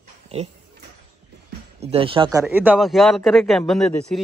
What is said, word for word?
दशा कर ए दवा ख्याल करे कैं बंदे दे सिरी